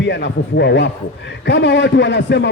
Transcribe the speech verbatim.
pia anafufua wafu. Kama watu wanasema